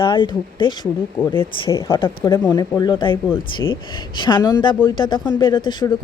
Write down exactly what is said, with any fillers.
তাল ঢুকতে শুরু করেছে। হঠাৎ করে মনে পড়লো তাই বলছি, সানন্দা বইটা তখন বেরোতে শুরু